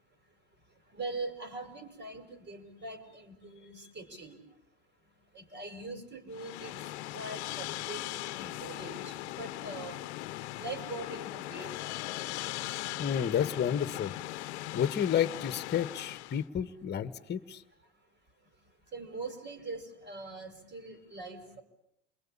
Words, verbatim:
Well, I have been trying to get back into sketching. Like I used to do it my college stage, but uh, life got in the way. Mm, that's wonderful. What do you like to sketch? People, landscapes? So mostly just uh, still life